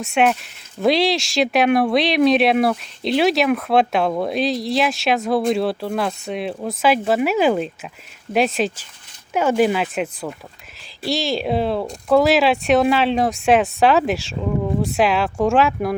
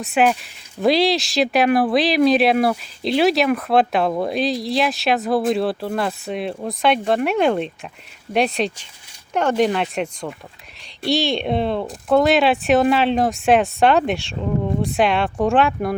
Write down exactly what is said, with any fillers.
Все вищитано, виміряно, і людям хватало. І я зараз говорю, от у нас усадьба невелика, десять та одинадцять соток. І е, коли раціонально все садиш, усе акуратно,